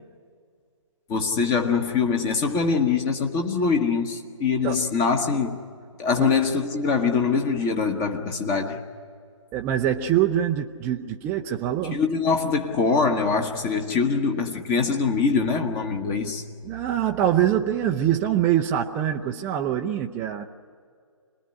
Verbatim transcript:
Você já viu um filme assim? É sobre alienígenas, são todos loirinhos e Então, eles nascem. As mulheres todas engravidam no mesmo dia da, da, da cidade. é- mas é Children de, de, de quê que você falou? Children of the Corn, eu acho que seria Children, do, as crianças do milho, né? O nome em inglês. Ah, talvez eu tenha visto. É um meio satânico, assim, uma lourinha que é. a-